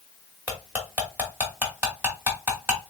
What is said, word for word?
(no speech)